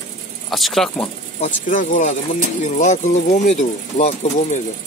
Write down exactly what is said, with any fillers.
Açıqroq mı? Açıqroq bo'ladi. Bunun laklı bo'lmaydi u. Laklı bo'lmaydi.